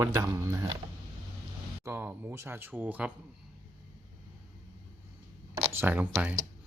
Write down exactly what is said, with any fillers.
ว่าดำนะฮะก็หมูชาชูครับใส่ลงไป